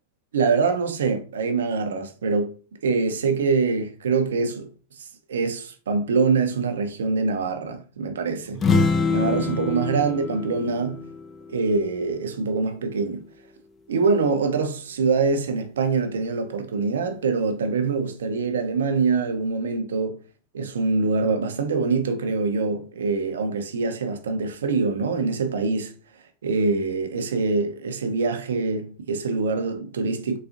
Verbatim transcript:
La verdad no sé, ahí me agarras, pero eh, sé que creo que es, es Pamplona, es una región de Navarra, me parece. Navarra es un poco más grande, Pamplona eh, es un poco más pequeño. Y bueno, otras ciudades en España no he tenido la oportunidad, pero tal vez me gustaría ir a Alemania algún momento. Es un lugar ba- bastante bonito, creo yo, eh, aunque sí hace bastante frío, ¿no? En ese país, eh, ese, ese viaje y ese lugar turístico